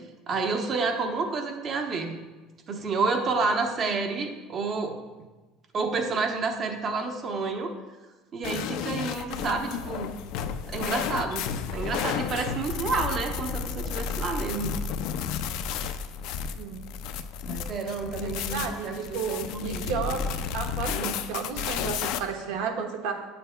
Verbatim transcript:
Aí eu sonhar com alguma coisa que tem a ver. Tipo assim, ou eu tô lá na série, ou, ou o personagem da série tá lá no sonho, e aí fica indo, sabe? Tipo, é engraçado. É engraçado e parece muito real, né? Como se a pessoa estivesse lá mesmo. É, não, também é verdade, né? Tipo, e pior, a forma, pior dos sonhos, parece real, quando você tá